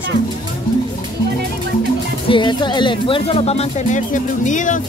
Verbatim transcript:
Sí, eso, el esfuerzo los va a mantener siempre unidos.